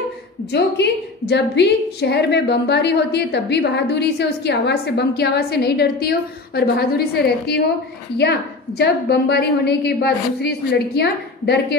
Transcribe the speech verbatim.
जो कि जब भी शहर में बमबारी होती है तब भी बहादुरी से, उसकी आवाज से, बम की आवाज से नहीं डरती हो और बहादुरी से रहती हो, या जब बमबारी होने के बाद दूसरी लड़कियां डर के